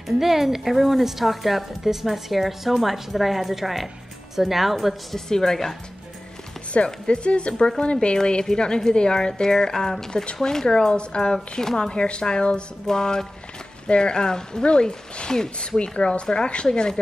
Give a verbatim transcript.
And then everyone has talked up this mascara so much that I had to try it. So now let's just see what I got. So this is Brooklyn and Bailey. If you don't know who they are, they're um, the twin girls of Cute Mom Hairstyles vlog. They're um, really cute, sweet girls. They're actually gonna go